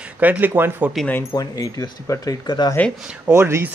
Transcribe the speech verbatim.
currently coin forty nine point eight USD पर trade कर रहा है और